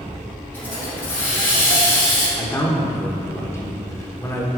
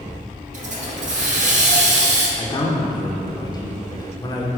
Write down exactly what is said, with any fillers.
I downloaded it when I